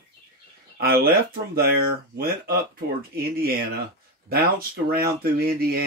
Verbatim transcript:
I left from there, went up towards Indiana, bounced around through Indiana.